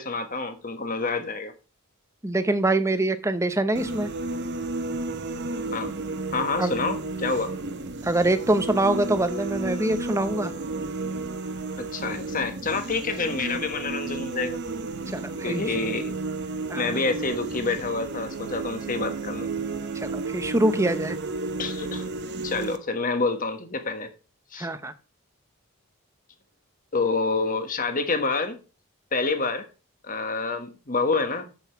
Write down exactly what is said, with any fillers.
सुनाता हूँ, तुमको मजा आ जाएगा। लेकिन भाई मेरी एक कंडीशन है इसमें। हाँ हाँ हाँ, सुनाओ, क्या हुआ? अगर एक तुम सुनाओगे तो बदले में मैं भी एक सुनाऊंगा। अच्छा ऐसा है, चलो ठीक है, फिर मेरा भी मनोरंजन हो जाएगा। चलो क्योंकि मैं भी ऐसे ही दुखी बैठा हुआ था, सोचा तुमसे ही बात कर लूं। चलो फिर शुरू किया जाए। चलो फिर मैं बोलता हूँ, ठीक है पहले। हाँ हाँ। तो शादी के बाद पहली बार अ, बहू है ना,